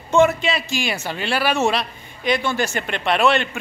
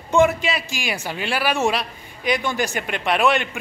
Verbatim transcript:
porque aquí en San Luis La Herradura es donde se preparó el